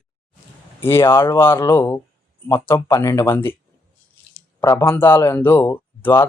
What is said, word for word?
ఈ ఆళ్వార్లు మొత్తం పన్నెండు మంది. ప్రబంధాలందు ద్వాదశ